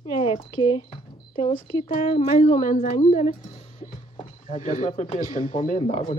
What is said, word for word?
É, porque tem uns que tá mais ou menos ainda, né? Aqui ela foi pescando com dentro d'água, né?